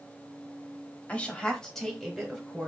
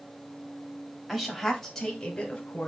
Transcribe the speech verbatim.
I shall have to take a bit of cord